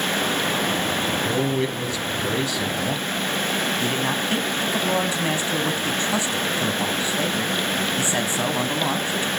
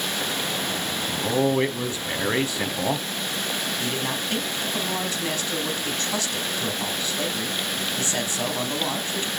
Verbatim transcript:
Oh, it was very simple. He did not think that the Lords Master would be trusted to abolish slavery. He said so on the launch,